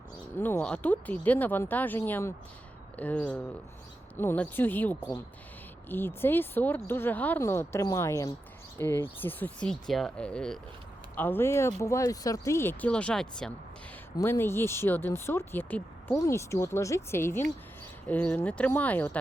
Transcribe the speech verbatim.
Ну, а тут йде навантаження е, ну, на цю гілку. І цей сорт дуже гарно тримає е, ці суцвіття, е, але бувають сорти, які ложаться. У мене є ще один сорт, який повністю от ложиться, і він е, не тримає отак.